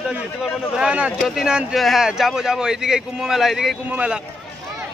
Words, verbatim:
না না জ্যোতিনাথ, হ্যাঁ যাবো যাবো, এইদিকেই কুম্ভ মেলা, এইদিকেই কুম্ভ মেলা।